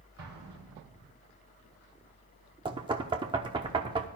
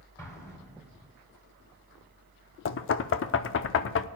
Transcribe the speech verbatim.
(no speech)